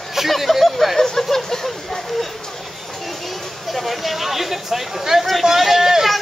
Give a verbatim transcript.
Shoot him anyway. Come on, you can take it. Everybody!